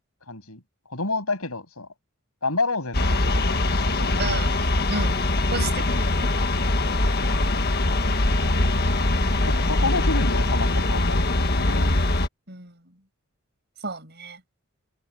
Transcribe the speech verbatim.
感じ。子供だけど、その、頑張ろうぜ。うん、うん、ポジティブ。どこで来るのかな。うん、そうね。